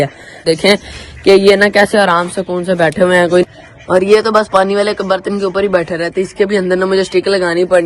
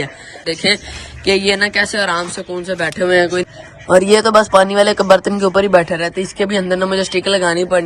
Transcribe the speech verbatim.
देखें कि ये ना कैसे आराम से कौन से बैठे हुए हैं कोई, और ये तो बस पानी वाले बर्तन के ऊपर ही बैठे रहते। इसके भी अंदर ना मुझे स्टिक लगानी पड़ी।